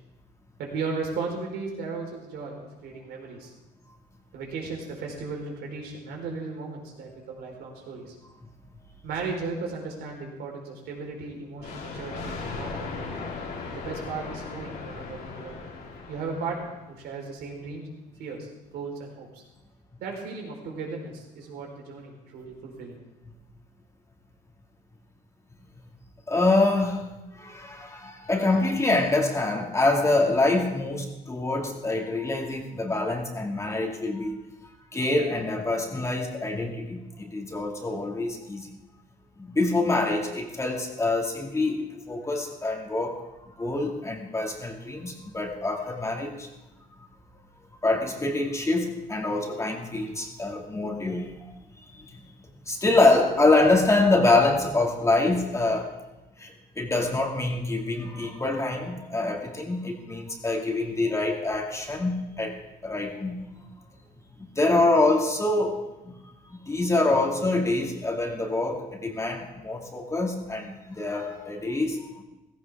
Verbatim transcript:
But beyond responsibilities, there are also the joy of creating memories. The vacations, the festival, the tradition, and the little moments that become lifelong stories. Marriage helps us understand the importance of stability, emotional maturity. The best part is knowing you have a partner who shares the same dreams, fears, goals, and hopes. That feeling of togetherness is what the journey truly fulfills. Uh, I completely understand. As the life moves towards it, realizing the balance and marriage will be care and a personalized identity. It is also always easy. Before marriage, it felt uh, simply to focus and work, goal and personal dreams. But after marriage, participate in shift and also time feels uh, more due. Still, I'll, I'll understand the balance of life. Uh, it does not mean giving equal time, uh, everything. It means uh, giving the right action at right moment. There are also these are also days when the work demand more focus, and there are days